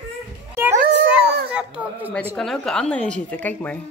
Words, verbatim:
Maar er kan ook een andere zitten, kijk maar.